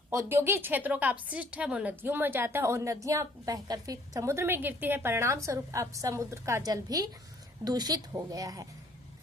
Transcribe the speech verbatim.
औद्योगिक क्षेत्रों का अपशिष्ट है वो नदियों में जाता है और नदियां बहकर फिर समुद्र में गिरती है। परिणाम स्वरूप अब समुद्र का जल भी दूषित हो गया है।